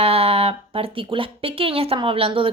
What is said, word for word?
A partículas pequeñas estamos hablando de